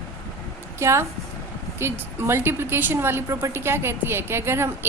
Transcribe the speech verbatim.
क्या कि मल्टीप्लिकेशन वाली प्रॉपर्टी क्या कहती है कि अगर हम